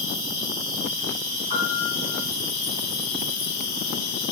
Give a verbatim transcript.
(no speech)